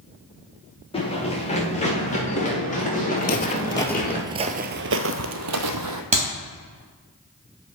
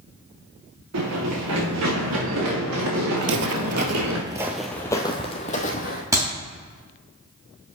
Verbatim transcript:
(no speech)